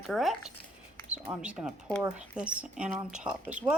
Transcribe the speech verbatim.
vinaigrette. So I'm just going to pour this in on top as well.